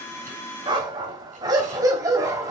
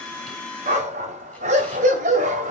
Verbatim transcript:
(no speech)